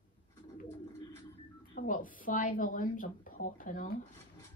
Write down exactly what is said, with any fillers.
I've got five of them, I'm popping off.